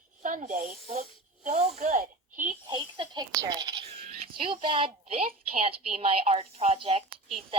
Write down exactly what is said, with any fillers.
Sunday looks so good. He takes a picture. Too bad this can't be my art project, he said.